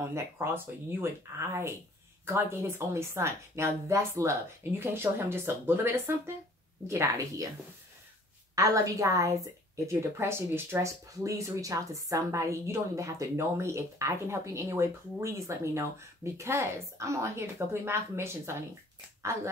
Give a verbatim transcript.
on that cross for you and I. God gave his only son. Now that's love. And you can't show him just a little bit of something? Get out of here. I love you guys. If you're depressed, if you're stressed, please reach out to somebody. You don't even have to know me. If I can help you in any way, please let me know. Because I'm on here to complete my commissions, honey. I love